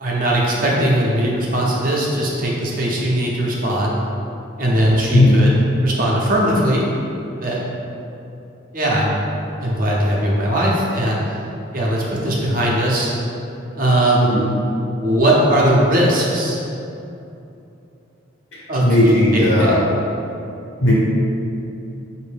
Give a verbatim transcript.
I'm not expecting an immediate response to this. Just take the space you need to respond. And then she could respond affirmatively that, yeah, I'm glad to have you in my life. And yeah, let's put this behind us. Um, what are the risks of Making, dating? uh, make